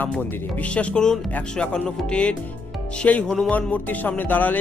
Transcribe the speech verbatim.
রাম মন্দিরে। বিশ্বাস করুন, একশো একান্ন ফুটের সেই হনুমান মূর্তির সামনে দাঁড়ালে